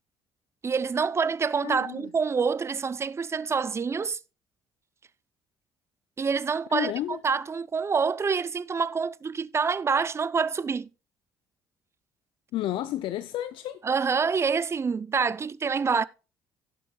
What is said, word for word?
E eles não podem ter contato um com o outro, eles são cem por cento sozinhos. E eles não podem ter contato um com o outro e eles têm que tomar conta do que tá lá embaixo, não pode subir. Nossa, interessante, hein? Aham, e aí assim, tá, o que que tem lá embaixo?